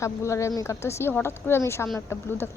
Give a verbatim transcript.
সাপগুলোরে আমি কাটতেছি। হঠাৎ করে আমি সামনে একটা ব্লু দেখ